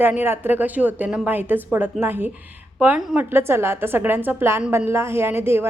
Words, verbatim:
आणि रात्र कशी होते ना माहीतच पडत नाही. पण म्हटलं चला आता सगळ्यांचा प्लॅन बनला आहे आणि देवा